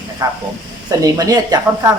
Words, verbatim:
นะครับผมสนิมอันนี้จะค่อนข้าง